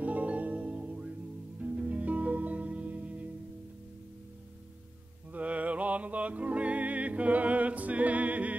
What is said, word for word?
There on the cricket sea